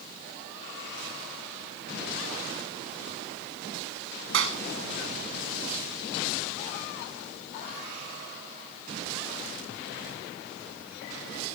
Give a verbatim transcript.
(no speech)